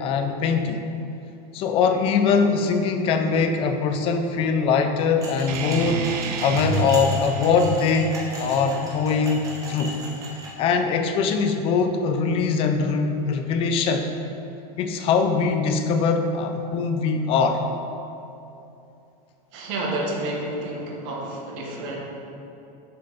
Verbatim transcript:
and painting. So, or even singing can make a person feel lighter and more aware of of what they are going through. And expression is both a release and re- revelation. It's how we discover uh, whom we are. Yeah, that's make me think of different